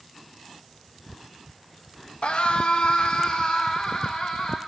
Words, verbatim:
(no speech)